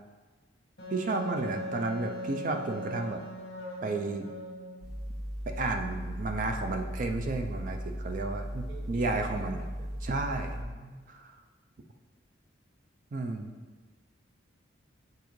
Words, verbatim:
พี่ชอบมากเลยนะตอนนั้นแบบพี่ชอบจนกระทั่งแบบไปไปอ่านมังงะของมันเอ้ยไม่ใช่มังงะสิเขาเรียกว่านิยายของมันใช่อืม